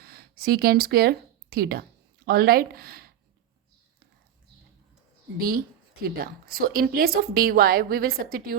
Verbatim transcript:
secant square theta. All right, d theta. So in place of dy we will substitute